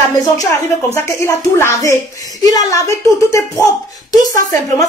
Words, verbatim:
la maison, tu arrives comme ça, qu'il a tout lavé. Il a lavé tout, tout est propre. Tout ça simplement,